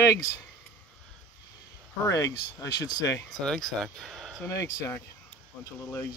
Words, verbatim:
Eggs. Her oh. eggs, I should say. It's an egg sack. It's an egg sack. Bunch of little eggs.